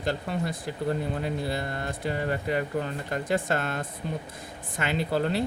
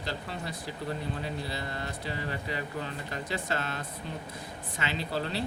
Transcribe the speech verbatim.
Functions streptococcus pneumoniae, Staphylococcus aureus culture, smooth shiny colony.